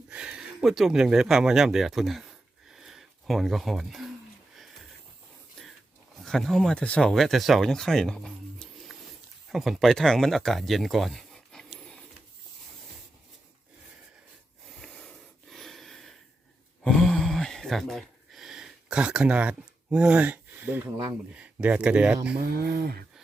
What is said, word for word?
ว่าจมอย่างไรพามาย่ำแดดพุ่นน่ะหอนก็หอนขันเข้ามาแต่เสาแวะแต่เสายังไข่เนาะถ้าคนไปทางมันอากาศเย็นก่อนโอ้ยคักคักขนาดเมื่อยเบื้องข้างล่างมันแดดกระแดด